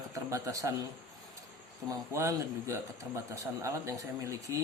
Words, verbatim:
keterbatasan kemampuan dan juga keterbatasan alat yang saya miliki.